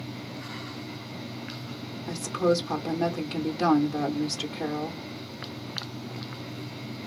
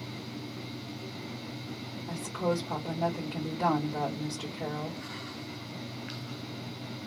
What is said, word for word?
I suppose, Papa, nothing can be done about Mister Carroll.